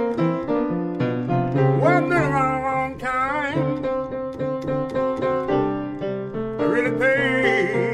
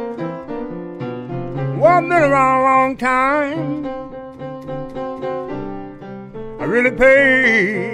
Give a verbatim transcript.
Well, I've been around a long time. I really paid